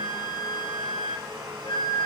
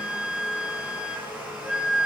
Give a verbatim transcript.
(no speech)